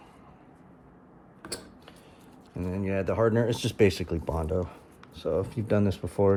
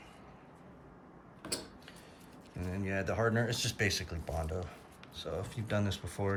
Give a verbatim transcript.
And then you add the hardener. It's just basically Bondo. So if you've done this before,